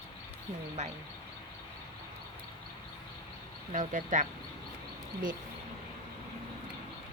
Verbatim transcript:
หนึ่งใบเราจะจับบิด